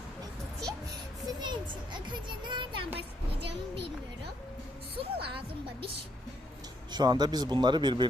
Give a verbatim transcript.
için sizin için ilk önce nereden başlayacağımı bilmiyorum. Su mu lazım babiş? Şu anda biz bunları birbirine